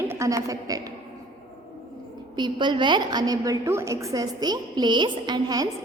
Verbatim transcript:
unaffected. People were unable to access the place and hence